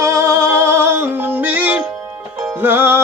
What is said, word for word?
on me, love.